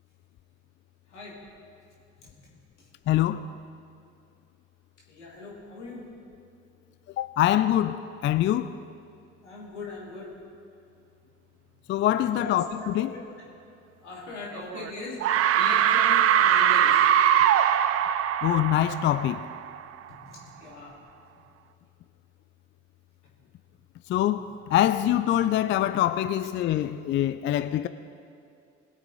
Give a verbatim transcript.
Hi. Hello, Yeah, hello. How are you? I am good. And you? I'm good. I'm good. So, what is the What's topic today? our, our topic is electronic vehicles. Oh, nice topic. Yeah. So, as you told that our topic is uh, uh, electrical.